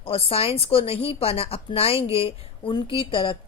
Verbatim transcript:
और साइंस को नहीं अपनाएंगे उनकी तरक्की